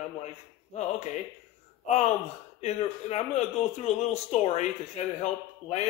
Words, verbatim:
I'm like, oh, okay. Um, and, and I'm going to go through a little story to kind of help land